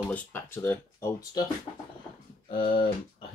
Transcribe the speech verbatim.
almost back to the old stuff. Um, I